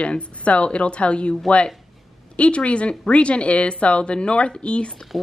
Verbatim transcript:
So it'll tell you what each region region is. So the northeast